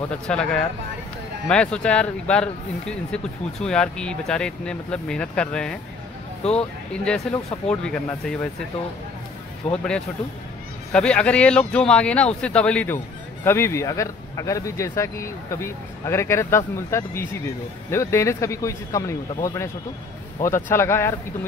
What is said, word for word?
बहुत अच्छा लगा यार। मैं सोचा यार एक बार इनके इनसे कुछ पूछूं यार कि बेचारे इतने मतलब मेहनत कर रहे हैं, तो इन जैसे लोग सपोर्ट भी करना चाहिए। वैसे तो बहुत बढ़िया छोटू, कभी अगर ये लोग जो मांगे ना उससे डबल ही दो कभी भी। अगर अगर भी जैसा कि कभी अगर ये कह रहे दस मिलता है तो बीस ही दे दो, देखो देने से कभी कोई चीज़ कम नहीं होता। बहुत बढ़िया छोटू, बहुत अच्छा लगा यार कि तुम